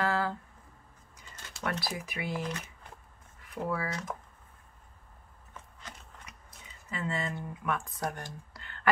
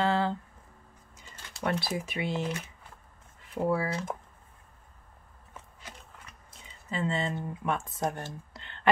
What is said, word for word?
Uh, one, two, three, four, and then mat seven.